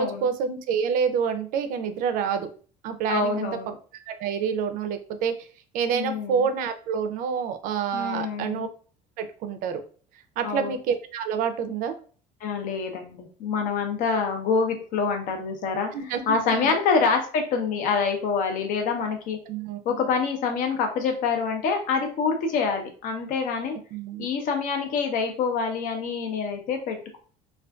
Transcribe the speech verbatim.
రోజు అవును. కోసం చేయలేదు అంటే ఇక నిద్ర రాదు. ఆ ప్లానింగ్ అంతా అవునవును. పక్కాగా డైరీలోనో లేకపోతే ఏదైనా హ్మ్. ఫోను యాప్‌లోనో ఆహ్, హ్మ్. నోట్ పెట్టుకుంటారు. అట్లా అవును. మీకేమైనా అలవాటుందా? ఆ! లేదండి. మనమంతా గో విత్ ఫ్లో అంటారు చూసారా? ఆ సమయానికి అది రాసిపెట్టుంది. అదయిపోవాలి. లేదా మనకి హ్మ్. ఒక పని ఈ సమయానికి అప్పజెప్పారు అంటే అది పూర్తి చేయాలి. అంతేగాని హ్మ్. ఈ సమయానికే ఇదయిపోవాలి అని నేనైతే పెట్టుకోను.